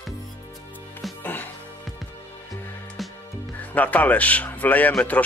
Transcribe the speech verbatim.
Na talerz wlejemy troszkę